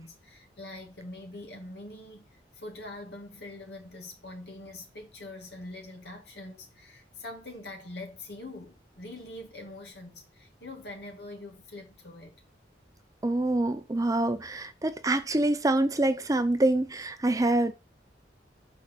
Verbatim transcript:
like maybe a mini photo album filled with the spontaneous pictures and little captions, something that lets you relieve emotions, you know, whenever you flip through it. Oh, wow. That actually sounds like something I have